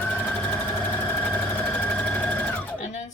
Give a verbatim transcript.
And then